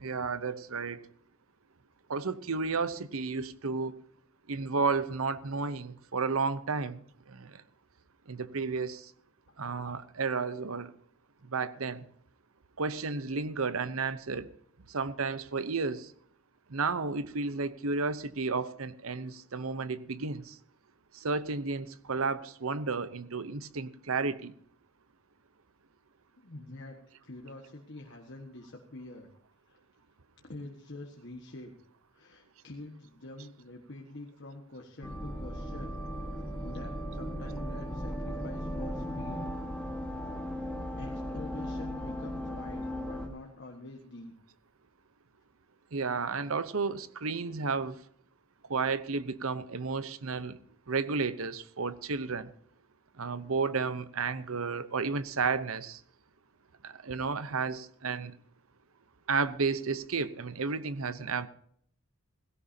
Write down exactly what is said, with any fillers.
Yeah, that's right. Also, curiosity used to involve not knowing for a long time uh, in the previous uh, eras or back then. Questions lingered unanswered, sometimes for years. Now it feels like curiosity often ends the moment it begins. Search engines collapse wonder into instinct clarity. Yet curiosity hasn't disappeared. It's just reshaped. Kids jump rapidly from question to question. Depth sometimes meant sacrifice for speed. Exploration becomes wide but not always deep. Yeah, and also screens have quietly become emotional regulators for children. Uh, boredom, anger, or even sadness, uh, you know, has an app-based escape. I mean, everything has an app